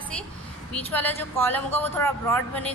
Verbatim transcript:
से बीच वाला जो कॉलम होगा वो थोड़ा ब्रॉड बनेगा।